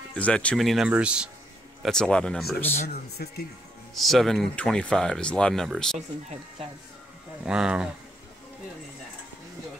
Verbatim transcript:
Is that too many numbers? That's a lot of numbers. seven hundred fifty. seven twenty-five is a lot of numbers. Wow.